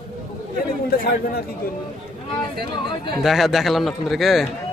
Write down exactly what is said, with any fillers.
দেখা দেখালাম না আপনাদেরকে।